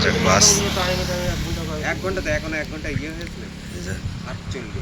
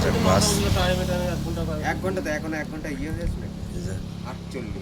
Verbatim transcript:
বাস এক ঘন্টাতে এখন এক ঘন্টা ইয়ে হয়েছিল আটচল্লিশ।